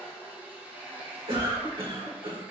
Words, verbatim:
(no speech)